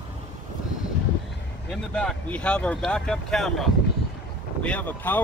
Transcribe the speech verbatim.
In the back, we have our backup camera. We have a power